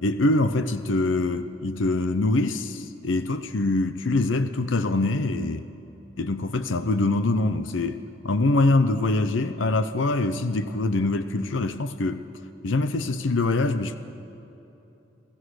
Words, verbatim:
Et eux, en fait, ils te, ils te nourrissent et toi, tu, tu les aides toute la journée. Et, et donc, en fait, c'est un peu donnant-donnant. Donc, c'est un bon moyen de voyager à la fois et aussi de découvrir des nouvelles cultures. Et je pense que j'ai jamais fait ce style de voyage, mais je